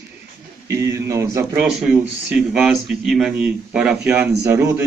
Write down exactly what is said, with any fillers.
I no, zaproszę wszystkich was w imieniu parafian Zarudy